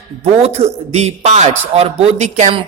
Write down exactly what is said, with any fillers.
both the parts or both the cam